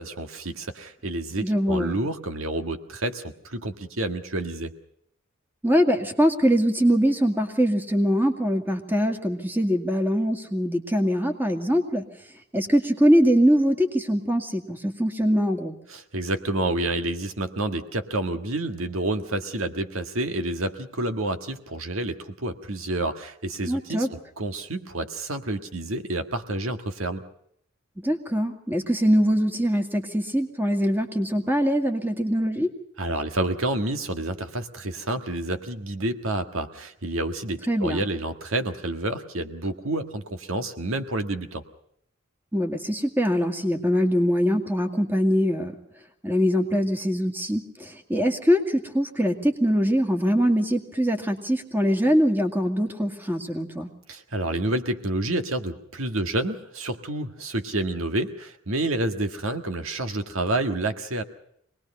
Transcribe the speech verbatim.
fixe et les Je vois, équipements ouais. lourds, comme les robots de traite, sont plus compliqués à mutualiser. Ouais, bah, je pense que les outils mobiles sont parfaits justement hein, pour le partage, comme tu sais, des balances ou des caméras par exemple. Est-ce que tu connais des nouveautés qui sont pensées pour ce fonctionnement en groupe? Exactement, oui, hein, il existe maintenant des capteurs mobiles, des drones faciles à déplacer et des applis collaboratives pour gérer les troupeaux à plusieurs. Et ces Ah, outils top, sont conçus pour être simples à utiliser et à partager entre fermes. d'accord. Mais est-ce que ces nouveaux outils restent accessibles pour les éleveurs qui ne sont pas à l'aise avec la technologie? Alors, les fabricants misent sur des interfaces très simples et des applis guidées pas à pas. Il y a aussi des Très bien. tutoriels et l'entraide entre éleveurs qui aident beaucoup à prendre confiance, même pour les débutants. Ouais, bah, c'est super alors s'il y a pas mal de moyens pour accompagner euh, à la mise en place de ces outils. Et est-ce que tu trouves que la technologie rend vraiment le métier plus attractif pour les jeunes ou il y a encore d'autres freins selon toi? Alors, les nouvelles technologies attirent de plus de jeunes, surtout ceux qui aiment innover, mais il reste des freins comme la charge de travail ou l'accès à